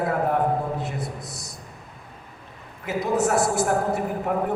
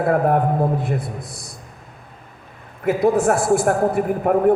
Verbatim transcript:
agradável no nome de Jesus. Porque todas as coisas estão contribuindo para o meu